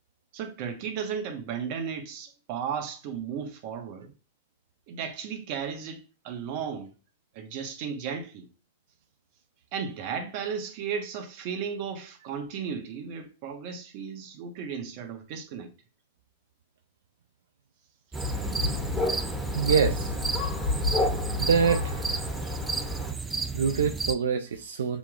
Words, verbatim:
So Turkey doesn't abandon its past to move forward. It actually carries it along, adjusting gently. And that balance creates a feeling of continuity where progress feels rooted instead of disconnected. Yes, that rooted progress is so